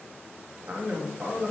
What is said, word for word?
Tanga, fala.